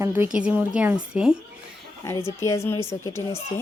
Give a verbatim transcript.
দুই কেজি মুরগি আনছি আর এই যে পেঁয়াজ মরিচও কেটে নিচ্ছি।